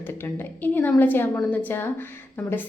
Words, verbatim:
എടുത്തിട്ടുണ്ട്. ഇനി നമ്മൾ ചെയ്യാൻ പോകണമെന്ന് വെച്ചാൽ നമ്മുടെ